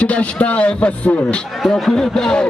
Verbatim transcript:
te gastar é faceiro, tranquilidade.